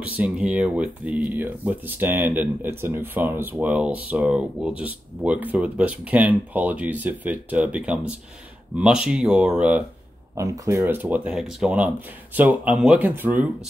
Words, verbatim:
focusing here with the uh, with the stand, and it's a new phone as well, so we'll just work through it the best we can. Apologies if it uh, becomes mushy or uh, unclear as to what the heck is going on. So I'm working through